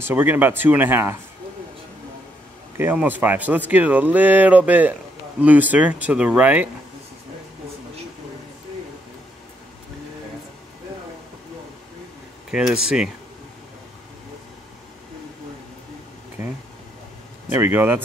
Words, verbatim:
So we're getting about two and a half. Okay, almost five. So let's get it a little bit looser to the right. Okay, let's see. Okay, there we go. That's